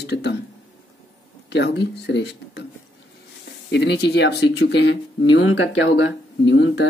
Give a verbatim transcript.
श्रेष्ठतम, क्या होगी? श्रेष्ठतम। इतनी चीजें आप सीख चुके हैं। न्यून का क्या होगा? न्यूनतम।